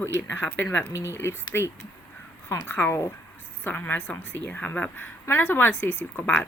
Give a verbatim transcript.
อิดนะคะเป็นแบบมินิลิปสติกของเขาสั่งมาสองสีนะคะแบบมันน่าจะประมาณสี่สิบกว่าบาท